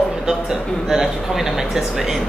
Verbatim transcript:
from the doctor mm. that I should come in and my tests were in.